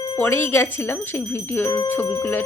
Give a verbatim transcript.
পরেই গেছিলাম সেই ভিডিওর ছবিগুলো